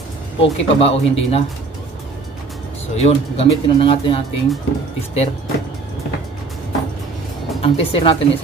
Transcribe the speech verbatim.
okay pa ba o hindi na. So yun, gamitin na natin ating tester. Ang tester natin is